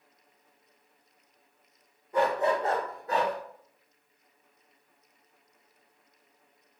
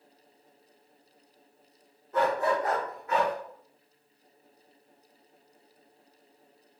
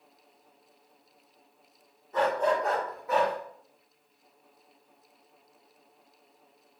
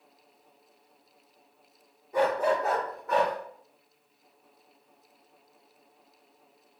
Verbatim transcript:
(no speech)